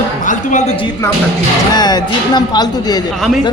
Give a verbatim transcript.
ফালতু ফালতু জিত নাম থাকছে, হ্যাঁ জিত নাম ফালতু দিয়েছে। আমি